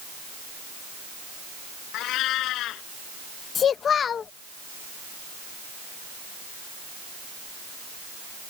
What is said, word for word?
Chiqual.